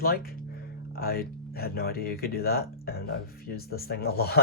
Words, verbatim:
like. I had no idea you could do that, and I've used this thing a lot.